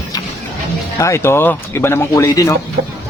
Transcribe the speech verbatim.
Ah, ito. Iba namang kulay din, oh.